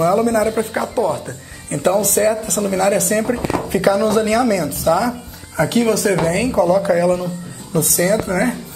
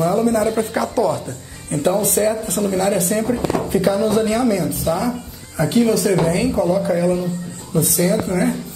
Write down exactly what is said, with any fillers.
Não é a luminária para ficar torta. Então o certo dessa luminária é sempre ficar nos alinhamentos, tá? Aqui você vem, coloca ela no, no centro, né?